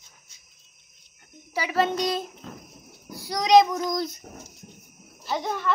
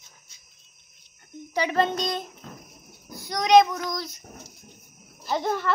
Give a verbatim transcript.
तटबंदी, सूर्यपुरुष, अजून हा